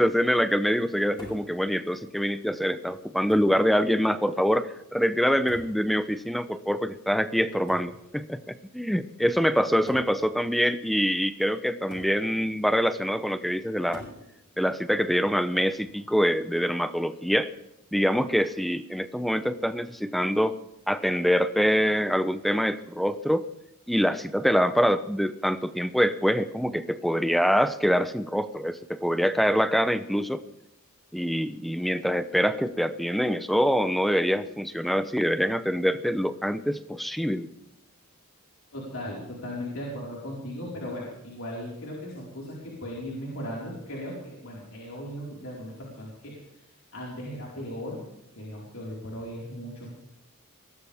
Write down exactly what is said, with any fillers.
escena en la que el médico se queda así como que, bueno, ¿y entonces qué viniste a hacer? ¿Estás ocupando el lugar de alguien más? Por favor, retírate de, de mi oficina, por favor, porque estás aquí estorbando. Eso me pasó, eso me pasó también, y, y creo que también va relacionado con lo que dices de la, de la cita que te dieron al mes y pico de, de dermatología. Digamos que si en estos momentos estás necesitando atenderte algún tema de tu rostro y la cita te la dan para de tanto tiempo después, es como que te podrías quedar sin rostro, ¿eh? Se te podría caer la cara incluso, y, y mientras esperas que te atienden, eso no debería funcionar así, deberían atenderte lo antes posible. Total, totalmente de acuerdo contigo, pero bueno, igual creo que son cosas que pueden ir mejorando. Creo que, bueno, he oído de algunas personas que antes era peor, que digamos que hoy por hoy es mucho